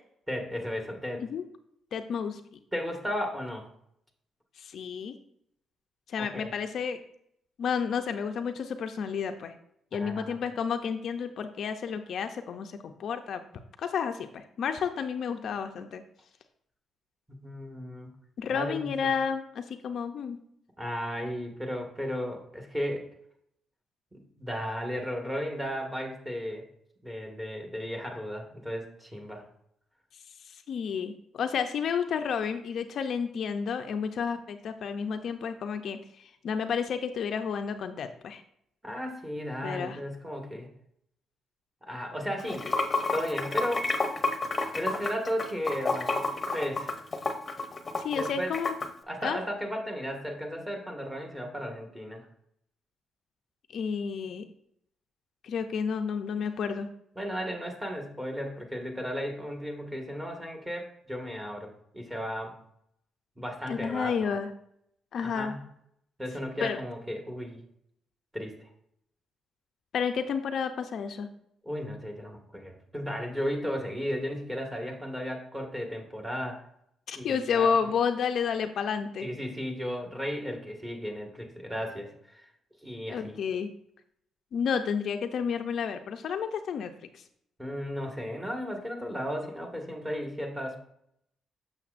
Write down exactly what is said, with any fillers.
Ted, ese beso, Ted. Ujú. Ted Mosby. ¿Te gustaba o no? Sí. O sea, me, me Ok. parece, bueno, no sé, me gusta mucho su personalidad, pues. Y al mismo tiempo Ah, es como que entiendo el por qué hace lo que hace, cómo se comporta, p- cosas así, pues. Marshall también me gustaba bastante. mm, vale, Robin entonces. era así como, hmm, Ay, pero, pero, es que, dale, Ro- Robin da vibes de, de, de, de vieja ruda, entonces chimba. sí. O sea, sí me gusta Robin y de hecho le entiendo en muchos aspectos, pero al mismo tiempo es como que no me parecía que estuviera jugando con Ted, pues. Ah, sí, dale, Pero, entonces como que, ah, o sea, sí, todo bien, pero, pero espera todo tierno, pues, sí, o sea, es después, como, ¿hasta, ¿hasta ¿ah? qué parte miraste? ¿Alcanzaste a ver cuando Robin se va para Argentina? Y creo que no, no, no me acuerdo. Bueno, dale, no es tan spoiler, porque literal hay un tiempo que dice, no, ¿saben qué? Yo me abro, y se va A bastante la rato, jaiba. ajá, Ajá. entonces uno queda Pero, como que, uy, triste. ¿pero en qué temporada pasa eso? Uy, no sé, yo no me acuerdo. Pues dale, yo vi todo seguido, yo ni siquiera sabía cuándo había corte de temporada. Y o Y sea, vos, ya, vos dale, dale sí, pa'lante. sí, sí, yo, rey, el que sigue, Netflix, gracias. Y Ok. así. No, tendría que terminármela a ver, pero solamente está en Netflix. Mm, no sé, no, además que en otros lados, sino pues siempre hay ciertas